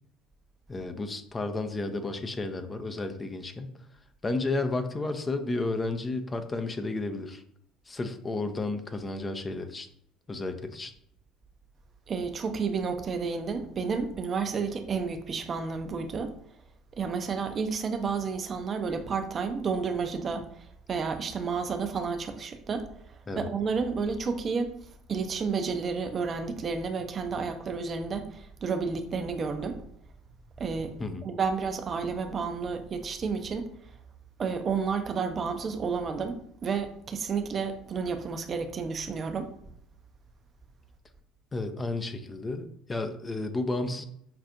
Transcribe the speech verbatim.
E, bu paradan ziyade başka şeyler var özellikle gençken. Bence eğer vakti varsa bir öğrenci part-time işe de girebilir. Sırf oradan kazanacağı şeyler için. Özellikler için. Ee, çok iyi bir noktaya değindin. Benim üniversitedeki en büyük pişmanlığım buydu. Ya mesela ilk sene bazı insanlar böyle part-time dondurmacıda veya işte mağazada falan çalışırdı. Ve Evet. onların böyle çok iyi iletişim becerileri öğrendiklerini ve kendi ayakları üzerinde durabildiklerini gördüm. Ee, Hı hı. Ben biraz aileme bağımlı yetiştiğim için e, onlar kadar bağımsız olamadım ve kesinlikle bunun yapılması gerektiğini düşünüyorum. Evet, aynı şekilde. Ya e, bu bağımsız